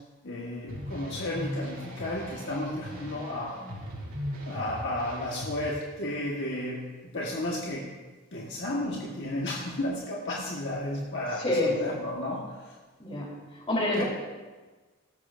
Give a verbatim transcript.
eh, conocer y calificar, que estamos dejando a, a, a la suerte de personas que pensamos que tienen las capacidades para sí. resolverlo, ¿no? Ya. Hombre,